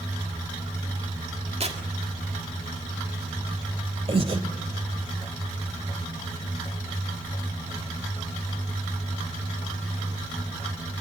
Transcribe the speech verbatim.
(no speech)